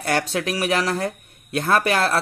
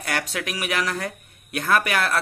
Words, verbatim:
App setting में जाना है। यहाँ पे